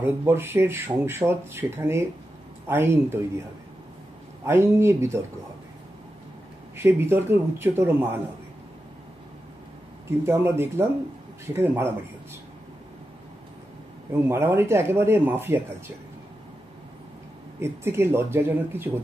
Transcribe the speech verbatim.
ভারতবর্ষের সংসদ, সেখানে আইন তৈরি হবে, আইন নিয়ে বিতর্ক হবে, সে বিতর্কের উচ্চতর মান হবে। কিন্তু আমরা দেখলাম সেখানে মারামারি হচ্ছে, এবং মারামারিটা একেবারে মাফিয়া কালচারে। এর থেকে লজ্জাজনক কিছু হচ্ছে